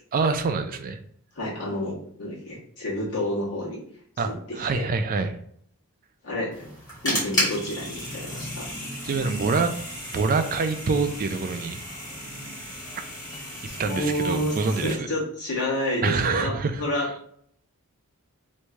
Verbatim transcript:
ああ、そうなんですね。はい、あの、なんだっけ、セブ島の方に住んあ、はいはでて、いはい。あれ、フィリピンのどちらに行かれました？自分のボラ、ボラカイ島っていうところに行ったんですけど、ごおー、存知です？え、ちょっと知らないですね。あ、そら、